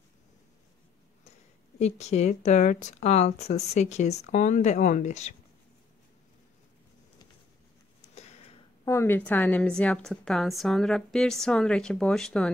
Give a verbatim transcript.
iki, dört, altı, sekiz, on ve on bir. on bir tanemizi yaptıktan sonra bir sonraki boşluğun